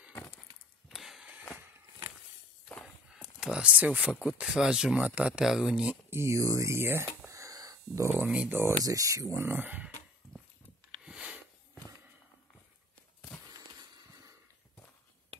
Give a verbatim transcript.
Traseu făcut la jumătatea lunii iulie două mii douăzeci și unu.